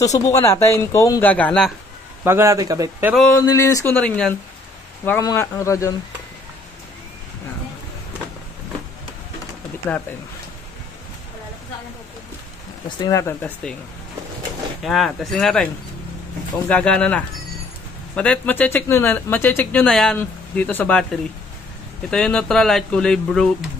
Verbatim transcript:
Susubukan natin kung gagana bago natin kabit. Pero nilinis ko na rin yan. Baka mga ano dyan. Kabit natin. Testing natin, testing. Yan, testing natin. Kung gagana na. Mache-check nyo na, mache-check nyo na yan dito sa battery. Ito yung neutral light, kulay blue,